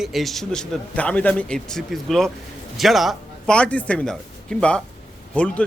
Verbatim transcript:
এই সুন্দর সুন্দর দামি দামি এই থ্রি পিসগুলো যারা পার্টি সেমিনার কিংবা হলুদের